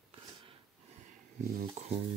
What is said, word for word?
No coin.